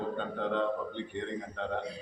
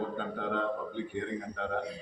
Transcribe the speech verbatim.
court అంటారా, public hearing అంటారా,